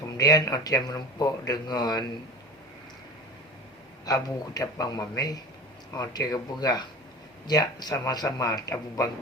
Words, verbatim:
Kemudian dia menumpuk dengan Abu Ketapang Mame. Dia berah. Jak sama-sama Abu Bangkit.